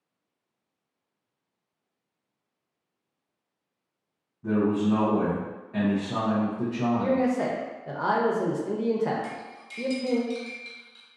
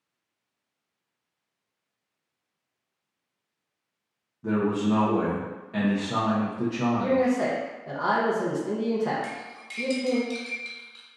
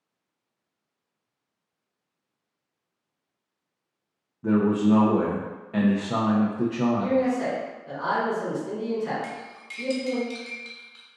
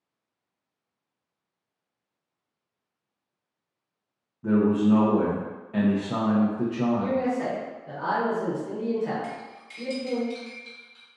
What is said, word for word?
There was no way, any sign of the child. Hearing I say that I was in this Indian town, he had been